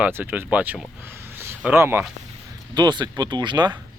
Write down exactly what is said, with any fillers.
Ось бачимо. Рама досить потужна.